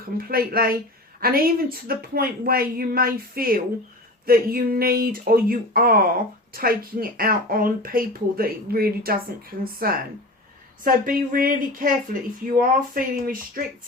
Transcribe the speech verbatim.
completely. And even to the point where you may feel that you need or you are taking it out on people that it really doesn't concern. So be really careful if you are feeling restricted